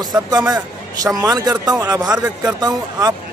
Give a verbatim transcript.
सबका मैं सम्मान करता हूँ, आभार व्यक्त करता हूँ। आप